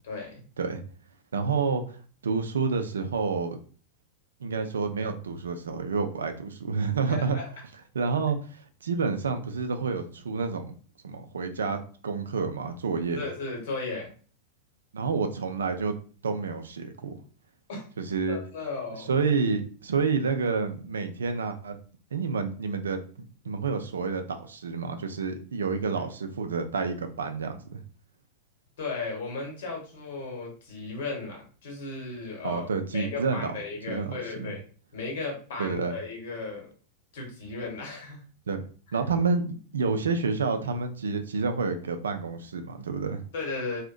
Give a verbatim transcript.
对，对，然后读书的时候，应该说没有读书的时候，因为我不爱读书。然后基本上不是都会有出那种什么回家功课嘛，作业，是是作业，然后我从来就都没有写过，就是真的哦。所以所以那个每天呢、啊，哎，你们你们的你们会有所谓的导师吗？就是有一个老师负责带一个班这样子。对，我们叫做级任嘛，就是哦，呃对，几每一个班的任老一个，对对几任老师，对，每一个对对对。班的一个就级任啦。对，然后他们有些学校，他们其实其实会有一个办公室嘛，对不对？对对对